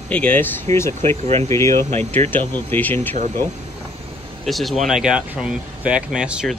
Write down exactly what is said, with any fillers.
Hey guys, here's a quick run video of my Dirt Devil Vision Turbo. This is one I got from VacMaster.